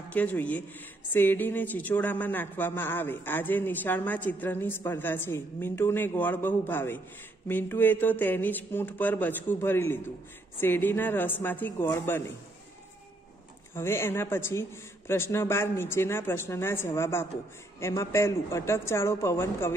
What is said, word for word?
વાક્ય જોઈએ. શેરડીને ચીચોડામાં નાખવામાં આવે. આજે નિશાળમાં ચિત્રની સ્પર્ધા છે. મિન્ટુને ગોળ બહુ ભાવે. મિન્ટુએ તો તેની જ પૂંઠ પર બચકું ભરી લીધું. શેરડીના રસમાંથી ગોળ બને. હવે એના પછી પ્રશ્ન બાર નીચેના પ્રશ્નના જવાબ આપો. એમાં પહેલું, અટક ચાળો પવન કવિ